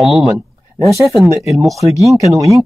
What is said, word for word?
عموما. انا شايف ان المخرجين كانوا